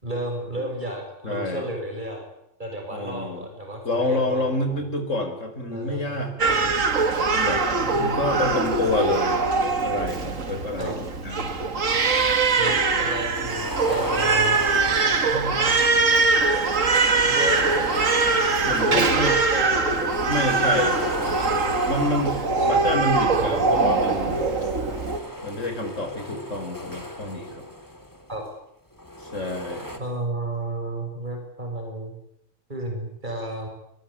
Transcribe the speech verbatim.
เริ่มเริ่มอยากใช่รู้เฉลยเลยอะแต่เดี๋ยวว่าอืลองมเดี๋ยวว่าขลองลองออนุญาตลองนึกนึกดูก่อนครับมันไม่ยากแบบก็ต้องเป็นตัวเลยอะไรเป็นอะไรเว็บแรกที่เอ่อเว็บมันก็ไม่ไม่ใช่มันมันปัจจัยมันอยู่กับเพราะว่ามันมันไม่ได้คำตอบที่ถูกต้องสำหรับข้อนี้ครับครับใช่เอ่อเว็บอะไรอื่นจะ